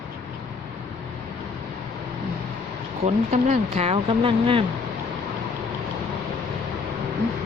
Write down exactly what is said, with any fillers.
ขนกำลังขาวกำลังงาม